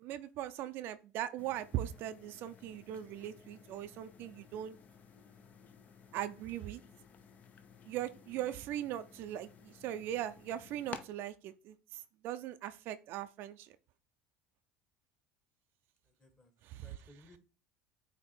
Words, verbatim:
maybe probably something like that what I posted is something you don't relate with or is something you don't agree with, you're you're free not to like sorry, yeah, you're free not to like it. It doesn't affect our friendship. I get that. Like, I really